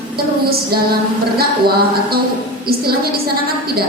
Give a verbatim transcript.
terus dalam berdakwah, atau istilahnya di sana kan tidak